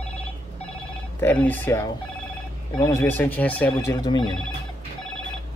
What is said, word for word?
Tela inicial. E vamos ver se a gente recebe o dinheiro do menino.